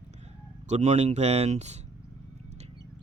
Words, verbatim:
good morning friends,